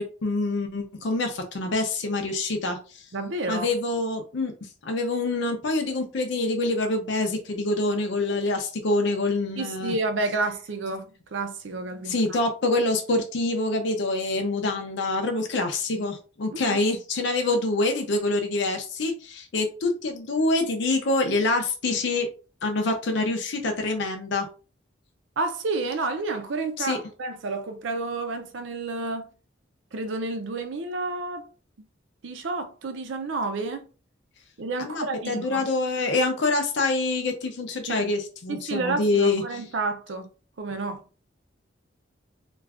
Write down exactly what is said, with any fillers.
Mhmm, con me ha fatto una pessima riuscita. Davvero? Avevo mh, avevo un paio di completini di quelli proprio basic di cotone con l'elasticone, Sì, sì, con vabbè classico, classico Calvin sì, Klein. top quello sportivo, capito, e mutanda, proprio il classico, Mh. okay, ce n'avevo due di due colori diversi e tutti e due, ti dico, gli elastici hanno fatto una riuscita tremenda. Ah sì? No, il mio è ancora in casa, Sì. pensa, l'ho comprato pensa nel credo nel duemiladiciotto, diciannove? Ed è Ah no, ancora e t'è vivo. durato e ancora stai che ti funzio cioè che ti Sì, sì, funziona, l'elastico è ti ancora intatto, come no.